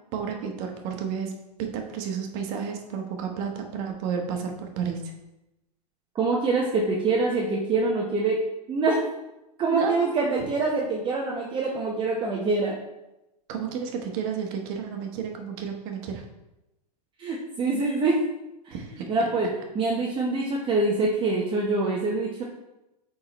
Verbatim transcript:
Pobre pintor portugués, pinta preciosos paisajes por poca plata para poder pasar por París. ¿Cómo quieres que te quiera si el que quiero no quiere? No. ¿Cómo no. quieres que te quiera si el que quiero no me quiere como quiero que me quiera? ¿Cómo quieres que te quiera si el que quiero no me quiere como quiero que me quiera? Sí, sí, sí. Mira, pues, me han dicho un dicho que dice que he hecho yo ese dicho.